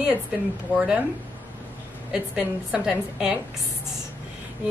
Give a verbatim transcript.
It's been boredom. It's been sometimes angst.